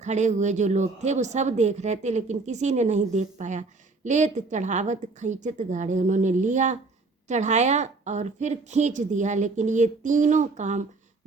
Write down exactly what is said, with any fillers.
खड़े हुए जो लोग थे वो सब देख रहे थे, लेकिन किसी ने नहीं देख पाया। लेत चढ़ावत खींचत गाड़े, उन्होंने लिया, चढ़ाया और फिर खींच दिया, लेकिन ये तीनों काम